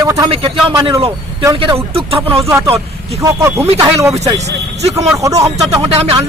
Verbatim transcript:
কথা আমি কেতিয়াও মানি নলওঁ। তেওঁলোকে এতিয়া উদ্যোগ স্থাপনৰ অজুহাতত কৃষকৰ ভূমিকাহে ল'ব বিচাৰিছে, যি সময়ত সদৌ সম্জাত হওঁতে আমি